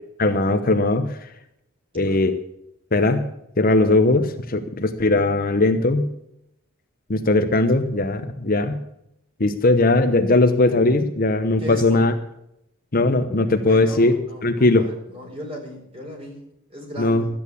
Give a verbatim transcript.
Calmado, calmado. Eh, espera, cierra los ojos, re- respira lento. Me está acercando, ya, ya. Listo, ya, ya, ya los puedes abrir, ya no ¿Qué es, pasó Juan? nada. No, no, no te puedo Ay, no, decir. no, no, Tranquilo. no, yo la vi, yo la vi. Es grande. No.